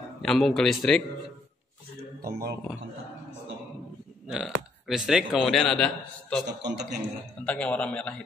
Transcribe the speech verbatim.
nyambung ke listrik, tombol kontak stop. Nah, listrik, kemudian ada stop, stop kontak yang merah. Kontak yang warna merah itu.